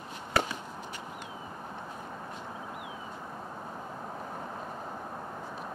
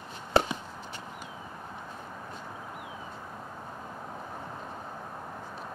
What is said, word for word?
(no speech)